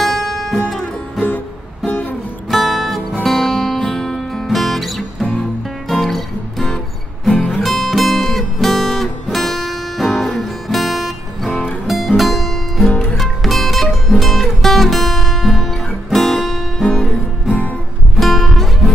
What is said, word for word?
(no speech)